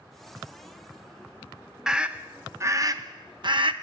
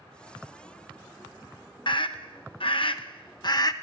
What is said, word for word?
(no speech)